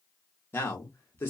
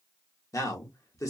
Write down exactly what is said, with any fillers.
Now, the